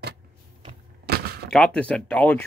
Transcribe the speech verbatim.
Got this at Dollar Tree.